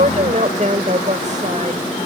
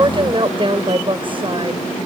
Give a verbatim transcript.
Not down by bus side.